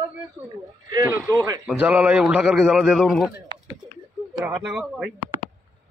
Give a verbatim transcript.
जला लाइए, उल्टा करके जला दे दो उनको। हाथ लगाओ भाई।